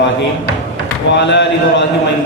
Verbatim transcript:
Wa ala ali Ibrahim